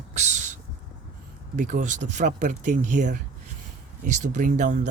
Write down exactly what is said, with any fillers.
because the proper thing here is to bring down the